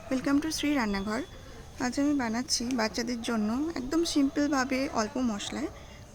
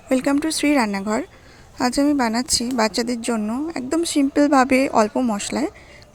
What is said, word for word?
Welcome to Shri रान्नाघर। आज आमी बानाচ্ছি বাচ্চাদের জন্য একদম সিম্পল ভাবে অল্প মশলায়